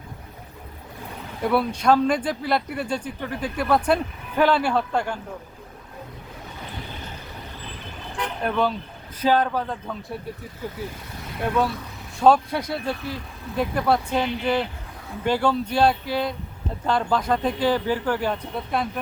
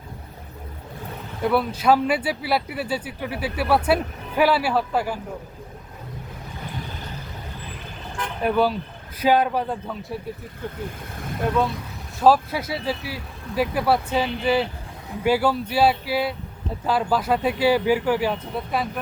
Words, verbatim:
এবং সামনে যে পিলারটিতে যে চিত্রটি দেখতে পাচ্ছেন ফেলানি হত্যাকাণ্ড এবং শেয়ার বাজার ধ্বংসের যে চিত্রটি, এবং সবশেষে যেটি দেখতে পাচ্ছেন যে বেগম জিয়াকে তার বাসা থেকে বের করে দেওয়া হচ্ছে।